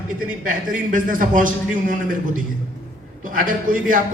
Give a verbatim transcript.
इतनी बेहतरीन business opportunity उन्होंने मेरे को दी है। तो अगर कोई भी आपको